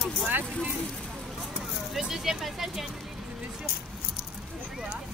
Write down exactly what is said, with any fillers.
Le deuxième passage, il y a annulé. C'était sûr. Pourquoi ?